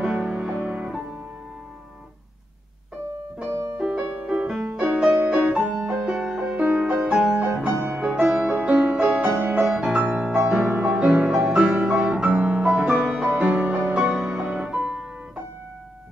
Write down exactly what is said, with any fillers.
(no speech)